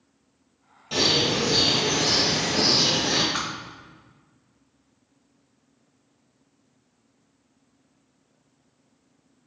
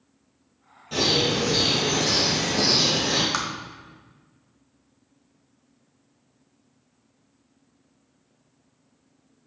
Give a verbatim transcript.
(no speech)